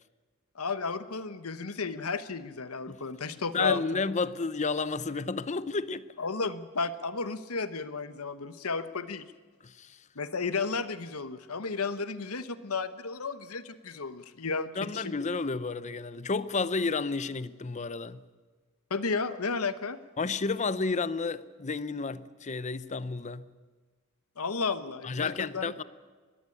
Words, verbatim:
Abi Avrupa'nın gözünü seveyim. Her şey güzel Avrupa'nın. Taş toprağı Sen altın. ne batı yalaması bir adam oldun ya. Oğlum bak ama Rusya diyorum aynı zamanda. Rusya Avrupa değil. Mesela İranlılar da güzel olur. Ama İranlıların güzeli çok nadir olur ama güzeli çok güzel olur. İran İranlılar güzel oluyor bu arada genelde. Çok fazla İranlı işine gittim bu arada. Hadi ya, ne alaka? Aşırı fazla İranlı zengin var şeyde İstanbul'da. Allah Allah. Acarkent'te